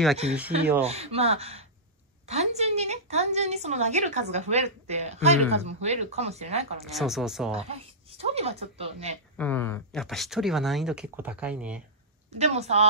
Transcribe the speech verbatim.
は厳しいよ。まあ単純にね、単純にその投げる数が増えるって入る数も増えるかもしれないからね。うん、そうそうそう。あれ一人はちょっとね。うん。やっぱ一人は難易度結構高いね。でもさ。